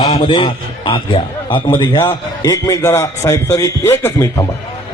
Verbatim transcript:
आतमध्ये आत घ्या, आतमध्ये घ्या. एक मिनिट जरा साहेब सर, एक एकच मिनिट थांबा.